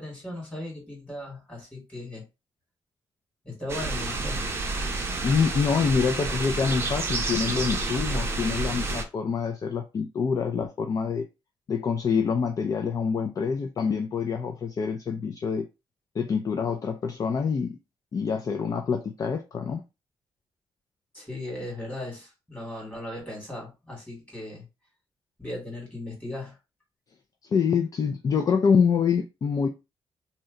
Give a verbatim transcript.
atención, no sabía que pintaba, así que está bueno. Y, no, y mira que a ti te queda muy fácil, tienes los insumos, tienes la, la forma de hacer las pinturas, la forma de, de conseguir los materiales a un buen precio. También podrías ofrecer el servicio de, de pinturas a otras personas y, y hacer una plática extra, ¿no? Sí, es verdad eso, no, no lo había pensado, así que voy a tener que investigar. Sí, sí, yo creo que es un hobby muy